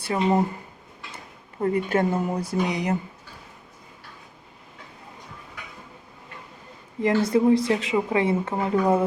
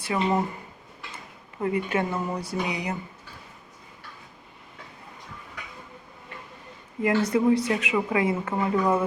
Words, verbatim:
цьому повітряному змії. Я не здивуюся, якщо українка малювала